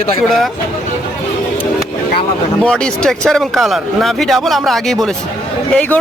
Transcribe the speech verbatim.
body structure এবং colour নাভি double আমরা আগেই বলেছি এই